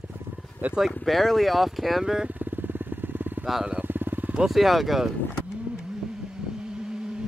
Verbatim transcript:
It's like barely off camber. I don't know. We'll see how it goes.